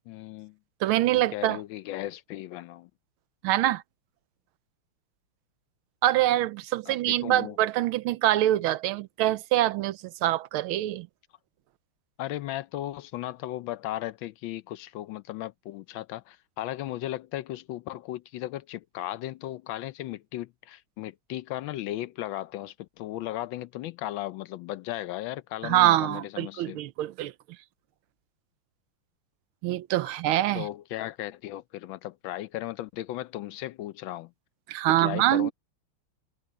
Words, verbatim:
हम्म, तुम्हें नहीं तुम कह लगता? रहे हो कि गैस पे ही बनाओ। है ना। और यार सबसे अब मेन देखो बात, वो, बर्तन कितने काले हो जाते हैं, कैसे आदमी उसे साफ करे। अरे मैं तो सुना था वो बता रहे थे कि कुछ लोग, मतलब मैं पूछा था, हालांकि मुझे लगता है कि उसके ऊपर कोई चीज अगर चिपका दें तो वो काले से मिट्टी, मिट्टी का ना लेप लगाते हैं उस पे, तो वो लगा देंगे तो नहीं काला, मतलब बच जाएगा यार, काला नहीं होगा हाँ मेरे समझ बिल्कुल से। बिल्कुल बिल्कुल। ये तो है। तो क्या कहती हो फिर, मतलब ट्राई करें, मतलब देखो मैं तुमसे पूछ रहा हूँ कि हाँ ट्राई हाँ। करूँ।